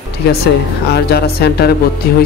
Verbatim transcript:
ঠিক আছে। আর যারা সেন্টারে ভর্তি হয়েছে